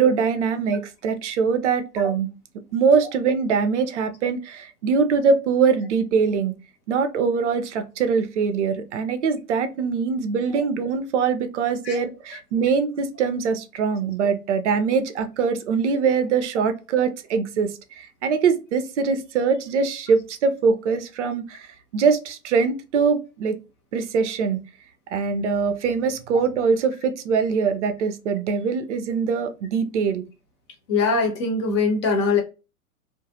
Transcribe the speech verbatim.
Dynamics that show that um, most wind damage happen due to the poor detailing, not overall structural failure. And I guess that means building don't fall because their main systems are strong, but uh, damage occurs only where the shortcuts exist. And I guess this research just shifts the focus from just strength to like precision. And a famous quote also fits well here, that is, the devil is in the detail. Yeah, I think wind tunnel